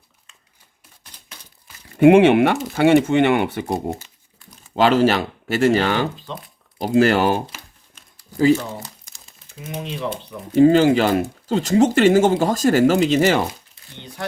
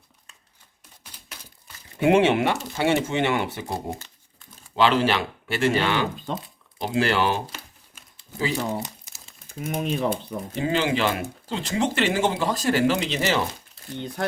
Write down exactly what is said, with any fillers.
구멍이 없나? 당연히 부인양은 없을 거고. 와루냥, 배드냥 없어? 없네요. 여기 없어. 금몽이가 없어. 인명견. 그럼 중복들이 있는 거 보니까 확실히 랜덤이긴 해요. 이 살